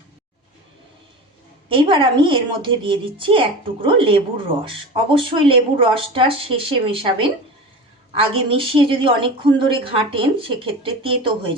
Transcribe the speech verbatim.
এইবার আমি এর মধ্যে দিয়ে দিচ্ছি এক টুকরো লেবুর রস। অবশ্যই লেবুর রসটা শেষে মেশাবেন, আগে মিশিয়ে যদি অনেকক্ষণ ধরে ঘাঁটেন সেক্ষেত্রে তেতো হয়ে